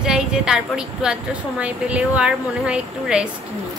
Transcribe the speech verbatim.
চাই যে তারপর একটু আধটু সময় পেলেও আর মনে হয় একটু রেস্ট নিই।